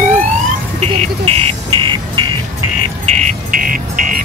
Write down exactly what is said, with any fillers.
Kejar, kejar.